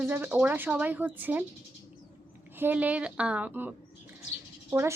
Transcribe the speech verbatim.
যাবে। ওরা সবাই হচ্ছে হেলের ওরা